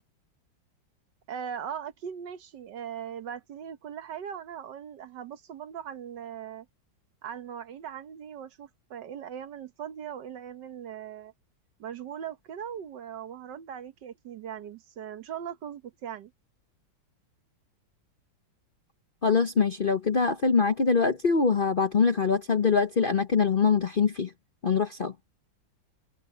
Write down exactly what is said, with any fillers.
اه آه، اكيد ماشي. آه بعتيلي كل حاجة وانا هقول هبص برضو على على المواعيد عندي، واشوف ايه الايام الفاضية وايه الايام المشغولة وكده، و- وهرد عليكي اكيد يعني، بس ان شاء الله تظبط يعني. خلاص ماشي، لو كده اقفل معاكي دلوقتي وهبعتهم لك على الواتساب دلوقتي الاماكن اللي هم متاحين فيها ونروح سوا.